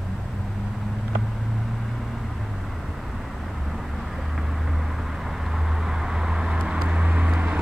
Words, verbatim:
(no speech)